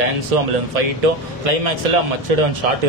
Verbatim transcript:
dance ಆಮೇಲೆ ಒಂದು fight climax ಎಲ್ಲ ಮಚ್ಚಡು ಒಂದು ಶಾರ್ಟ್